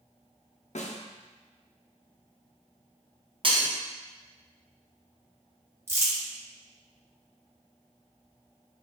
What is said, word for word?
(no speech)